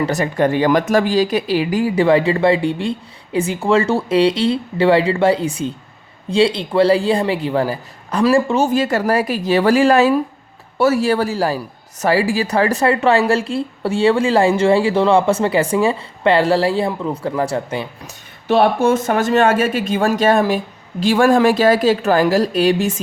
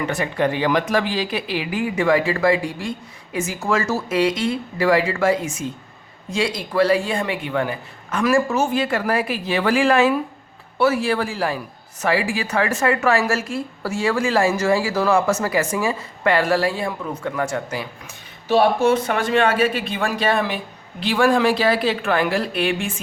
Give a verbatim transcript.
Intersect कर रही है। मतलब ये कि A D divided by D B is equal to A E divided by E सी, ये इक्वल है, ये हमें गिवन है। हमने प्रूव ये करना है कि ये वाली लाइन और ये वाली लाइन साइड, ये थर्ड साइड ट्राइंगल की और ये वाली लाइन जो है ये दोनों आपस में कैसे हैं, पैरेलल हैं, ये हम प्रूव करना चाहते हैं। तो आपको समझ में आ गया कि गिवन क्या है हमें, गिवन हमें क्या है कि एक ट्राइंगल ए बी सी